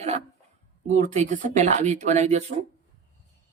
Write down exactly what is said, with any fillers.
એના ગોળ થઈ જશે. પહેલા આવી રીતે બનાવી દેશું.